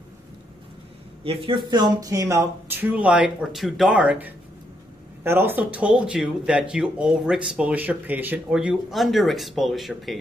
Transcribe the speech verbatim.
If your film came out too light or too dark, that also told you that you overexposed your patient or you underexposed your patient.